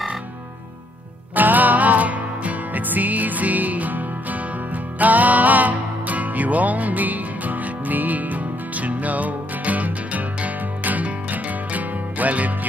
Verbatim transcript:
Ah, it's easy. Ah, you only need to know. Well, if you